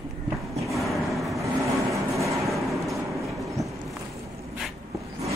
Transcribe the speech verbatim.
(no speech)